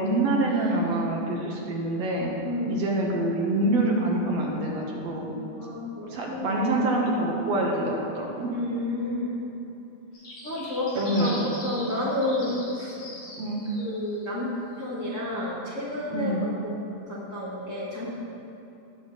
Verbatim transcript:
옛날에는 아마 그랬을 수도 있는데 음. 이제는 그 육류를 반입하면 안 돼 가지고 사 많이 산 사람부터 먹고 와야 된다고 그러더라고. 음. 어 네. 좋았겠다. 그럼 나는 음. 그 남편이랑 최근에 음. 갔 갔다 온 게 장